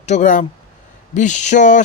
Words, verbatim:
Chittagong Biswa